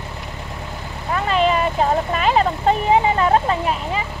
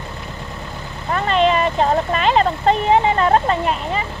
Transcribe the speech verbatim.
Con này trợ lực lái là bằng ti nên là rất là nhẹ nhá.